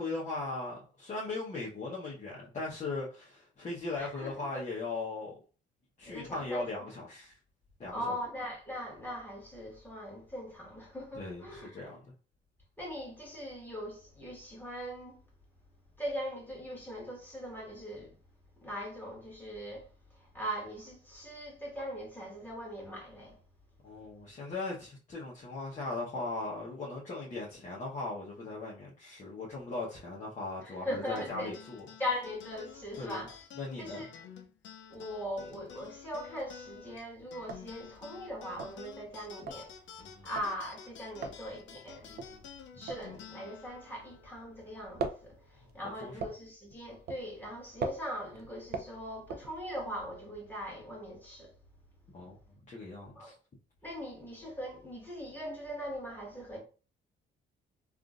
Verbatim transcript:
回的话，虽然没有美国那么远，但是飞机来回的话也要去一趟也要两个小时，两个小时。哦，那那那还是算正常的。对，是这样的。那你就是有有喜欢在家里面做有喜欢做吃的吗？就是哪一种？就是啊，你是吃在家里面吃还是在外面买嘞？哦，现在其这种情况下的话，如果能挣一点钱的话，我就会在外面吃；如果挣不到钱的话，主要还是在家里在做。家里面做吃是吧？对，那你呢？就是我我我是要看时间，如果时间充裕的话，我就会在家里面啊，在家里面做一点吃的，来个三菜一汤这个样子。然后如果是时间对，然后时间上如果是说不充裕的话，我就会在外面吃。哦，这个样子。那你你是和你自己一个人住在那里吗？还是和